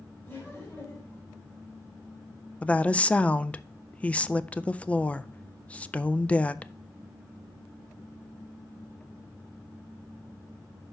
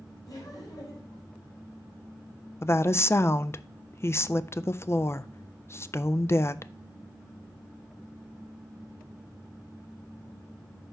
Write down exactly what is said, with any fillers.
Without a sound, he slipped to the floor, stone dead.